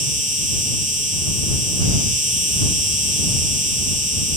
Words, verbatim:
(no speech)